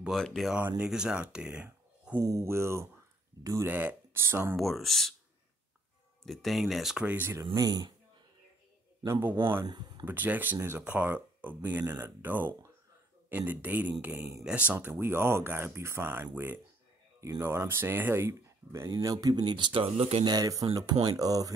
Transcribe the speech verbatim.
But there are niggas out there who will do that, some worse. The thing that's crazy to me, number one, rejection is a part of being an adult in the dating game. That's something we all got to be fine with. You know what I'm saying? Hell, you, you know, people need to start looking at it from the point of